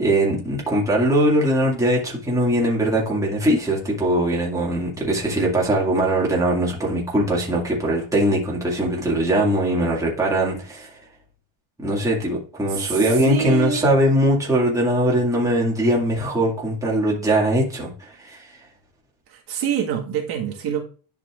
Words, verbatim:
eh, comprarlo el ordenador ya hecho que no viene en verdad con beneficios, tipo viene con, yo qué sé, si le pasa algo mal al ordenador no es por mi culpa, sino que por el técnico, entonces siempre te lo llamo y me lo reparan. No sé, tipo, como soy alguien que no Sí, sabe mucho de ordenadores, no me vendría mejor comprarlo ya hecho. sí, no, depende. Si lo